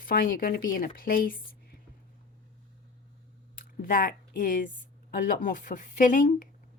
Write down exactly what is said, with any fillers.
find you're going to be in a place that is a lot more fulfilling,